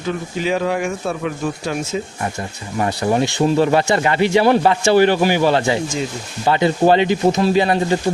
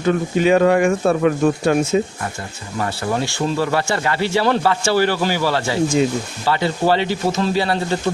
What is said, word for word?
টুলু clear হয়ে গেছে, তারপর দুধ টানছে। আচ্ছা আচ্ছা, মাশাআল্লাহ, অনেক সুন্দর বাচ্চা। গাভী যেমন বাচ্চা ওই রকমই বলা যায়। জি জি। বাটের কোয়ালিটি প্রথম বিয়ান আনতে